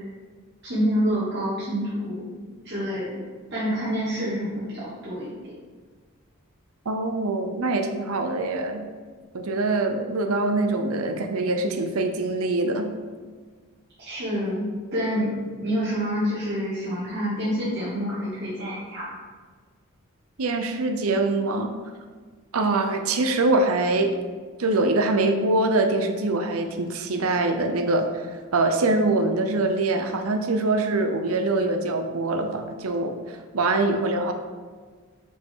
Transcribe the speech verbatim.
拼拼乐高、拼图之类的，但是看电视什么的比较多一点。哦，那也挺好的耶。我觉得乐高那种的感觉也是挺费精力的。是，对，你有什么就是喜欢看的电视节目可以推荐一下吗？电视节目吗？啊，其实我还就有一个还没播的电视剧，我还挺期待的。那个呃，陷入我们的热恋，好像据说是五月六月就要播了吧？就完了以后聊好。